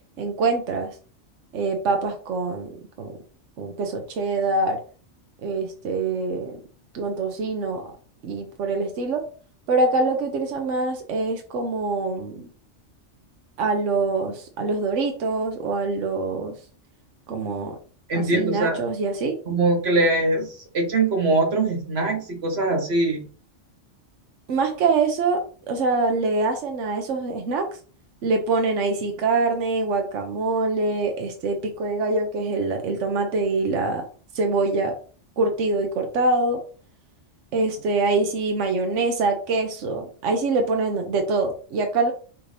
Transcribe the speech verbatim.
encuentras eh, papas con, con, con queso cheddar, este, con tocino y por el estilo. Pero acá lo que utilizan más es como a los, a los Doritos o a los como así Entiendo, o sea, nachos y así. como que les echan como otros snacks y cosas así. Más que eso, o sea, le hacen a esos snacks, le ponen ahí sí carne, guacamole, este pico de gallo que es el, el tomate y la cebolla curtido y cortado, este, ahí sí mayonesa, queso, ahí sí le ponen de todo. Y acá